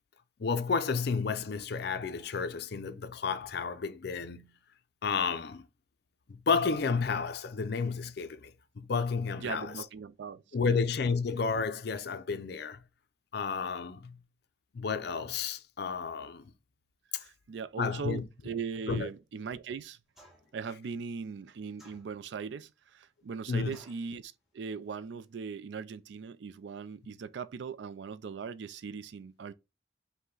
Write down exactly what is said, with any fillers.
Well, of course, I've seen Westminster Abbey, the church. I've seen the, the clock tower, Big Ben. Um, Buckingham Palace. The name was escaping me. Buckingham Yeah, the Palace, Buckingham Palace. where they changed the guards. Yes, I've been there. Um, what else? Um, Yeah. I've Also, been. Go ahead. uh, in my case, I have been in in, in Buenos Aires. Buenos Aires Mhm. is uh, one of the in Argentina is one is the capital and one of the largest cities in Argentina.